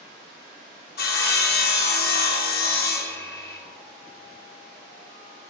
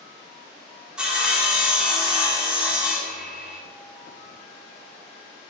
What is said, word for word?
(no speech)